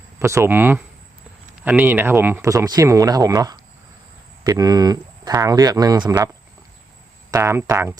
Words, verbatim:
ผสมอันนี้นะครับผมผสมขี้หมูนะครับผมเนาะเป็นทางเลือกหนึ่งสำหรับตามต่าง